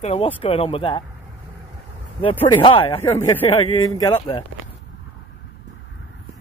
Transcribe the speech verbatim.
Don't know what's going on with that. They're pretty high. I don't think I can even get up there.